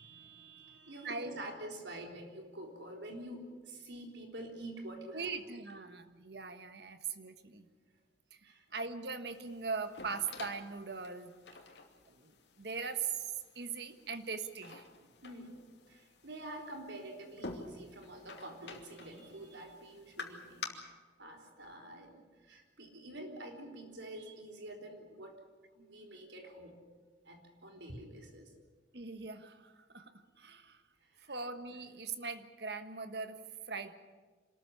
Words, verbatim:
You feel I satisfied when you cook or when you see people eat what you have Wait, cooked. uh, yeah, yeah, yeah, absolutely. I enjoy making uh, pasta and noodle. They are s- easy and tasty. They are comparatively easy from all the complex Indian food that we usually make. Pasta and pi- even I think pizza is easier than what we make at home at on daily basis. Yeah. For me, it's my grandmother fried